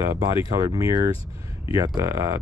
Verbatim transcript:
uh, body colored mirrors. You got the uh,